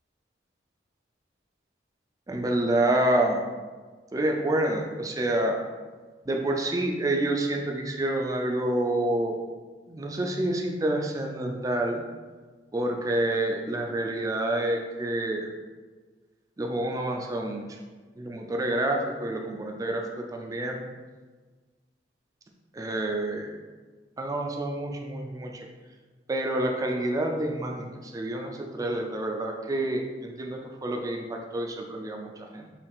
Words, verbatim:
En verdad, estoy de acuerdo. O sea, de por sí ellos siento que hicieron algo, no sé si decir trascendental, porque la realidad es que los juegos han avanzado mucho. Y los motores gráficos y los componentes gráficos también eh, han avanzado mucho, mucho, mucho. Pero la calidad de imagen que se vio en ese trailer, de verdad que yo entiendo que fue lo que impactó y sorprendió a mucha gente.